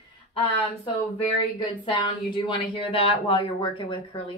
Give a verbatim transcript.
Um, so very good sound. You do want to hear that while you're working with curly